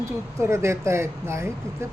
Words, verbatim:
उत्तरं देता येत नाही तिथे